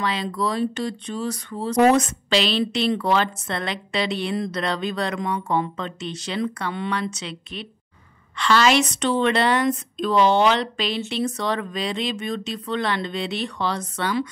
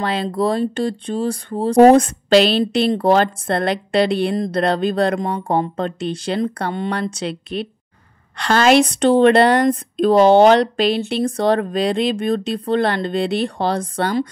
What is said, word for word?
I am going to choose whose, whose painting got selected in Ravivarma competition. Come and check it. Hi students, your all paintings are very beautiful and very awesome.